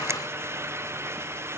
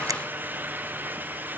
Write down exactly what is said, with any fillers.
(no speech)